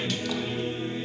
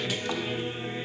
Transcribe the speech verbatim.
(no speech)